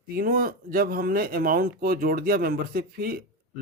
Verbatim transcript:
तीनों जब हमने अमाउंट को जोड़ दिया मेंबरशिप फी